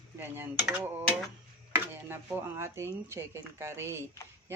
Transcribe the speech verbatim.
Ganyan po, oh. Ayan na po ang ating chicken curry.